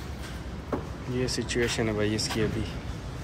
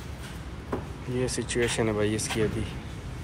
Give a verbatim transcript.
ये सिचुएशन है भाई इसकी अभी।